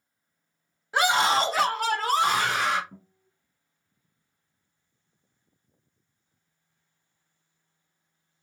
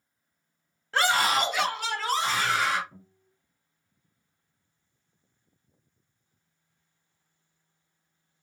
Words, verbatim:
Oh, God! Ah!